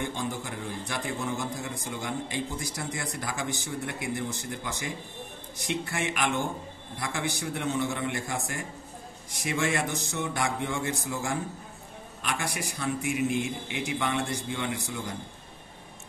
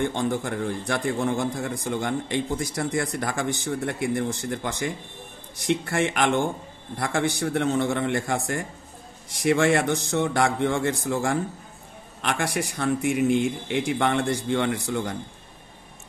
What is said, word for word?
অন্ধকারে রই। জাতীয় গণগ্রন্থাগারের স্লোগান। এই প্রতিষ্ঠানটি আছে ঢাকা বিশ্ববিদ্যালয় কেন্দ্রীয় মসজিদের পাশে। শিক্ষাই আলো, ঢাকা বিশ্ববিদ্যালয় মনোগ্রামে লেখা আছে। সেবাই আদর্শ ডাক বিভাগের স্লোগান। আকাশে শান্তির নীড়, এটি বাংলাদেশ বিমানের স্লোগান।